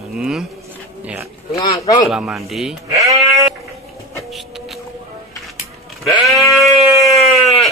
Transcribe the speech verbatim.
Hmm, ya. Setelah mandi.